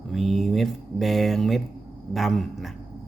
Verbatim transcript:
มีเม็ดแดงเม็ดดำนะ